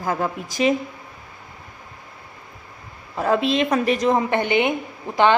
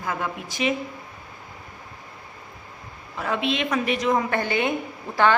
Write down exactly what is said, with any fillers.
धागा पीछे। और अभी ये फंदे जो हम पहले उतार